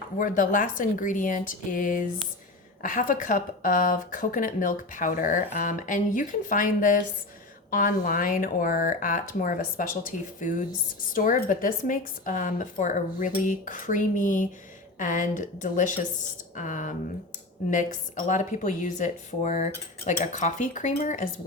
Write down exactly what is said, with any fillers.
where the last ingredient is a half a cup of coconut milk powder. Um, and you can find this online or at more of a specialty foods store, but this makes um, for a really creamy and delicious um, mix. A lot of people use it for like a coffee creamer as well.